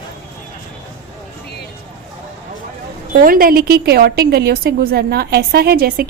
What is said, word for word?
old Delhi की chaotic गलियों से गुजरना ऐसा है जैसे